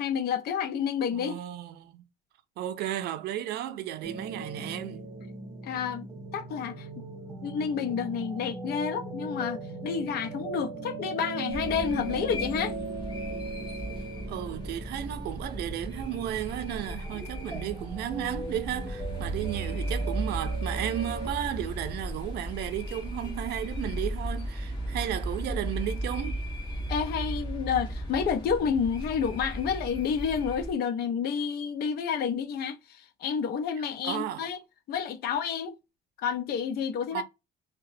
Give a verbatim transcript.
Hay mình lập kế hoạch đi Ninh Bình đi. Ồ, ok, hợp lý đó. Bây giờ đi mấy ngày nè em? À, chắc là Ninh Bình đợt này đẹp ghê lắm, nhưng mà đi dài không được, chắc đi ba ngày hai đêm hợp lý rồi chị ha. Ừ, chị thấy nó cũng ít địa điểm tham quan á, nên là thôi chắc mình đi cũng ngắn ngắn đi ha. Mà đi nhiều thì chắc cũng mệt. Mà em ờ, có dự định là rủ bạn bè đi chung không, hay hai đứa mình đi thôi, hay là rủ gia đình mình đi chung? Ê, hay đợt mấy đợt trước mình hay rủ bạn với lại đi riêng rồi, thì đợt này mình đi đi với gia đình đi chị ha. Em rủ thêm mẹ em Ờ, với với lại cháu em, còn chị thì rủ thêm ờ, ai?